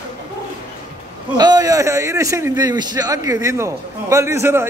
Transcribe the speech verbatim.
아야야 이래 생긴데 이거 진짜 안개가 어디 있노? 빨리 서라.